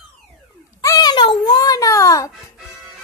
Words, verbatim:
And a one-up!